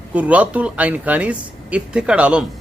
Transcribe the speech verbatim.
কুররাতুল আইন কানিস, ইফতেখার আলম।